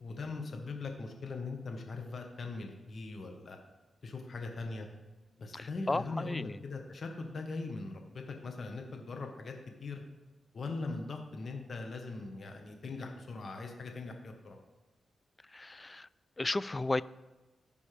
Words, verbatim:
وده مسبب لك مشكلة إن أنت مش عارف بقى تكمّل فيه والّا تشوف حاجة تانية، بس ده آه يخلّيني أقول لك حقيقي. كده التشتُّت ده جاي من رغبتك مثلًا إن أنت تجرّب حاجات كتير والّا من ضغط إن أنت لازم يعني تنجح بسرعة، عايز حاجة تنجح فيها بسرعة؟ شوف هو